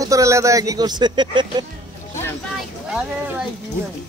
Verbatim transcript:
তোরে লেদা কি করছে আরে ভাই